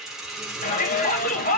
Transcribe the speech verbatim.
It's possible.